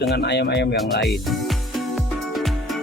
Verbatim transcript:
dengan ayam-ayam yang lain.